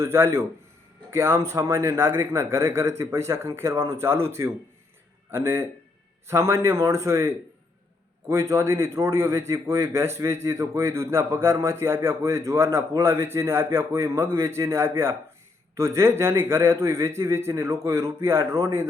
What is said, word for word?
ચાલ્યો કે આમ સામાન્ય નાગરિકના ઘરે ઘરેથી પૈસા ખંખેરવાનું ચાલુ થયું અને સામાન્ય માણસોએ કોઈ ચોદીની ત્રોડીઓ વેચી, કોઈ ભેંસ વેચી, તો કોઈ દૂધના પગારમાંથી આપ્યા, કોઈ જુવારના પૂળા વેચીને આપ્યા, કોઈ મગ વેચીને આપ્યા. તો જે જેની ઘરે હતું એ વેચી વેચીને લોકોએ રૂપિયા ડ્રોની